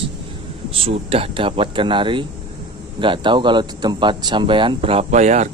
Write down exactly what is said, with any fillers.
sudah dapat kenari. Nggak tahu kalau di tempat sampean berapa ya